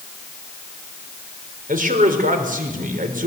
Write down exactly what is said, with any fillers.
As sure as God sees me, I'd sooner